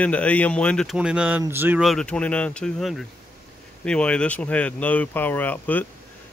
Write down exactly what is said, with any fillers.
Into A M window twenty-nine zero to twenty-nine two hundred. Anyway, this one had no power output.